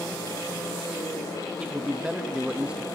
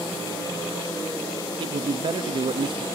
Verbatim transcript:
It would be better to do what Mister